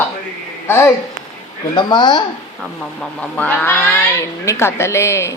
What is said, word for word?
అమ్మమ్మమ్మమ్మా ఎన్ని కథలే.